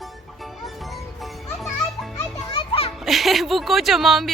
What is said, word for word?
Bu kocaman bir